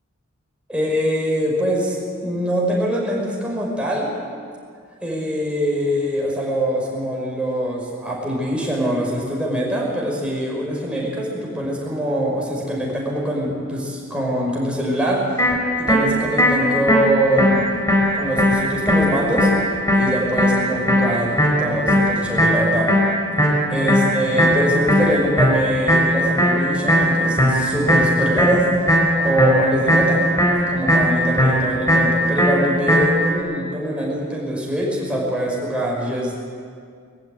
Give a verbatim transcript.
Eh, pues no tengo los lentes como tal, eh, o sea, los como los Apple Vision o los estos de Meta, pero sí unos genéricos que tú pones como, o sea, se conectan como con, tus, con, con tu celular y también se conectan con, con los otros, con los mandos y ya puedes como jugar y todo, súper chévere, la verdad. Este, pero sí me gustaría comprarme las Apple Vision, aunque están súper, súper caras, o las de Meta, como para meterme ahí todo en el cuento. Pero igualmente con, con una Nintendo Switch, o sea, puedes jugar just